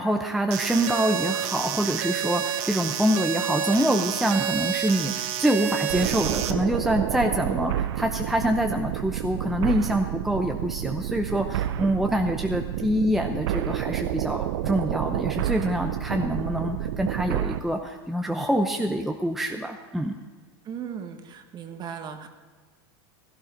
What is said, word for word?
然后他的身高也好，或者是说这种风格也好，总有一项可能是你最无法接受的，可能就算再怎么他其他项再怎么突出，可能那一项不够也不行。所以说嗯，我感觉这个第一眼的这个还是比较重要的，也是最重要的，看你能不能跟他有一个比方说后续的一个故事吧。嗯嗯，明白了。